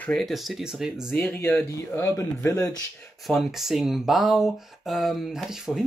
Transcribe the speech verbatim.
Creative Cities Serie, die Urban Village von Xing Bao. Ähm, hatte ich vorhin